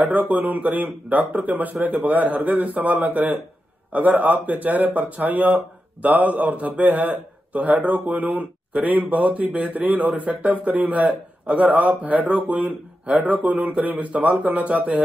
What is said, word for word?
Hydroquinone cream doctor के मशवरे के बगैर हरगिज इस्तेमाल न करें। अगर आपके चेहरे पर छाइयां, दाग और धब्बे हैं तो हाइड्रोक्विनोन क्रीम बहुत ही बेहतरीन और इफेक्टिव क्रीम है। अगर आप हाइड्रोक्विन हाइड्रोक्विनोन क्रीम इस्तेमाल करना चाहते हैं